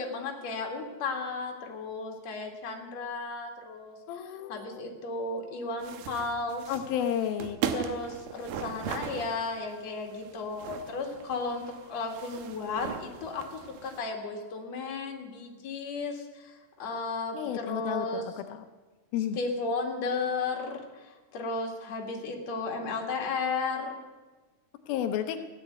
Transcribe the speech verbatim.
banyak banget kayak Uta, terus kayak Chandra, terus oh. habis itu Iwan Fals, oke, okay. terus Ruth Sahanaya yang kayak gitu. Terus kalau untuk lagu luar itu aku suka kayak Boyz two Men, Bee Gees, uh, eh, terus aku tahu, aku tahu. Stevie Wonder, terus habis itu M L T R. Oke, okay, berarti